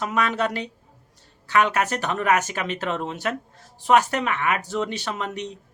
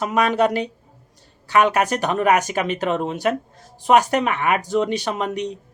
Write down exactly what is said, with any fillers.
सम्मान गर्ने खालका चाहिँ धनु राशिका मित्रहरू हुन्छन्। स्वास्थ्यमा हाड जोर्नी सम्बन्धी